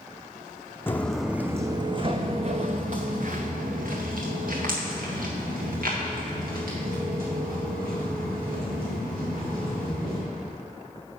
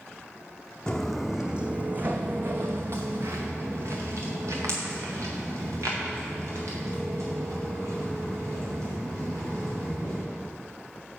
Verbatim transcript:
(no speech)